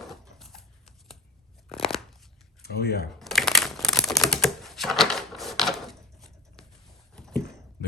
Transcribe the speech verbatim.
Oh yeah.